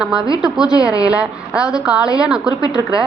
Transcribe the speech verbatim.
நம்ம வீட்டு பூஜை அறையில், அதாவது காலையில் நான் குறிப்பிட்டிருக்கிற